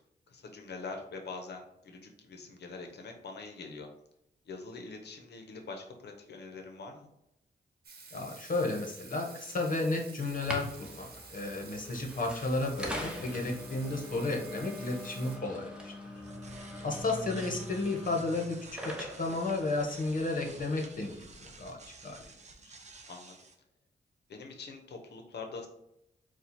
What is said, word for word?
Kısa cümleler ve bazen gülücük gibi simgeler eklemek bana iyi geliyor. Yazılı iletişimle ilgili başka pratik önerilerin var mı? Ya şöyle mesela kısa ve net cümleler kurmak, eee, mesajı parçalara bölmek ve gerektiğinde soru eklemek iletişimi kolaylaştırır. Hassas ya da esprili ifadelerle küçük açıklamalar veya simgeler eklemek de İngilizceyi daha açık hale getirir. Anladım. Benim için topluluklarda